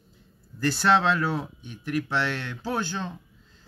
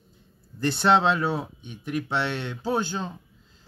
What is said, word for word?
de sábalo y tripa de pollo.